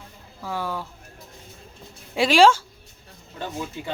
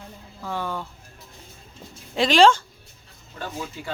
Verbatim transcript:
ও এগুলো ওটা ভর্তি